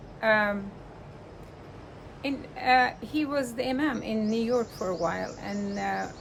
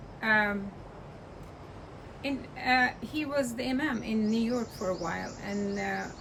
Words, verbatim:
um, in, uh, he was the imam in New York for a while, and uh,